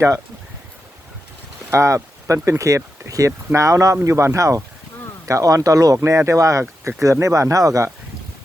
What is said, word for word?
จะอ่ามันเป็นเขตเขตหนาวเนาะมันอยู่บ้านเฮาก็อ่อนต่อโลกแน่แต่ว่าก็เกิดในบ้านเฮาก็